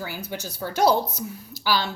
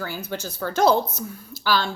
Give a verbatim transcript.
screens, which is for adults, um,